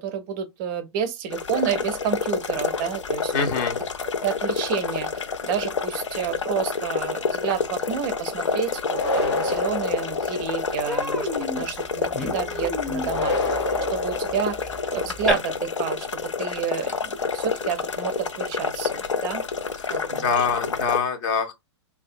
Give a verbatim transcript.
которые будут, э, без телефона и без компьютера, да, то есть Мгм. для отвлечения. Даже пусть, э, просто взгляд в окно и посмотреть вот, э, зеленые деревья, может быть, на что-то, на какие-то объекты на домах, чтобы у тебя взгляд отдыхал, чтобы ты все-таки от мог отключаться, да? Вот так. Да, да, да.